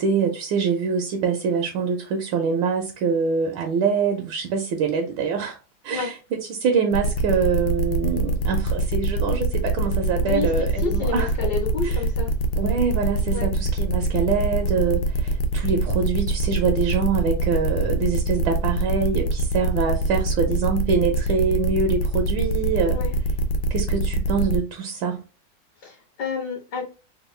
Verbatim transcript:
Tu sais tu sais, j'ai vu aussi passer vachement de trucs sur les masques, heu, à LED ou je sais pas si c'est des LED d'ailleurs. Ouais. Mais tu sais les masques, hem, infra c'est je non, je sais pas comment ça s'appelle, Oui, heu, c'est si, c'est les aide-moi. masques à LED rouges comme ça. Ouais, voilà, c'est ça, Ouais. tout ce qui est masque à LED, heu, tous les produits, tu sais, je vois des gens avec, heu, des espèces d'appareils qui servent à faire soi-disant pénétrer mieux les produits, heu. Ouais. Qu'est-ce que tu penses de tout ça? Hem, ap